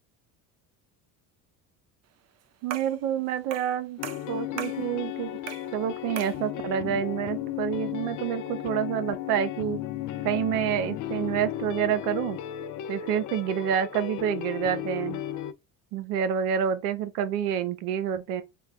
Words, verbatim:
मेरे को मैं तो यार सोच रही थी कि चलो कहीं ऐसा करा जाए इन्वेस्ट, पर इसमें तो मेरे को थोड़ा सा लगता है कि कहीं मैं इससे इन्वेस्ट वगैरह करूं तो ये फिर से गिर जाए, कभी तो ये गिर जाते हैं जो शेयर वगैरह होते हैं, फिर कभी ये इंक्रीज होते हैं।